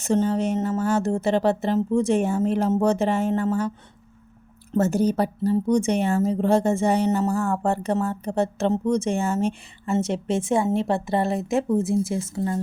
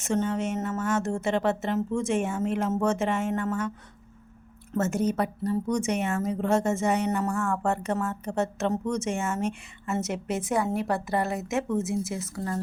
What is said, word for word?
సునవే నమః ధూతరపత్రం పూజయామి లంబోదరాయ నమః బద్రీపట్నం పూజయామి గృహగజాయ నమః అపర్గమార్గపత్రం పూజయామి అని చెప్పేసి అన్ని పత్రాలు అయితే పూజించేసుకున్నాను.